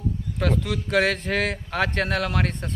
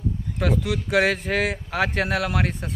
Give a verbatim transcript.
પ્રસ્તુત કરે છે. આ ચેનલ અમારી